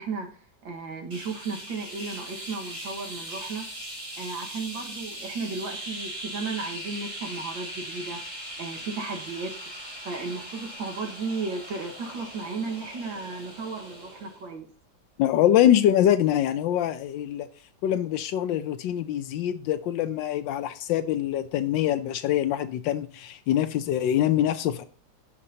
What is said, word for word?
احنا آه نشوف نفسنا ايه اللي ناقصنا ونطور من روحنا. آه عشان برضو احنا دلوقتي في زمن عايزين نكسب مهارات جديدة، آه في تحديات، فالمفروض الصعوبات دي ت- تخلص معانا ان احنا نطور من روحنا كويس. والله مش بمزاجنا، يعني هو ال- كل ما بالشغل الروتيني بيزيد، كل ما يبقى على حساب التنمية البشرية الواحد يتم ينافس ينمي نفسه في